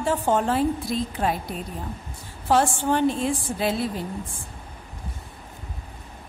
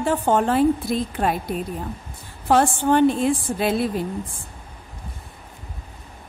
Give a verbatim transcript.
The following three criteria. First one is relevance.